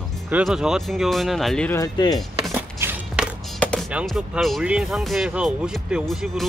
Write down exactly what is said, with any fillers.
그래서 저 같은 경우에는 알리를 할 때 양쪽 발 올린 상태에서 오십 대 오십으로